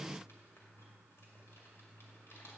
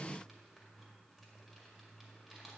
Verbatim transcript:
(no speech)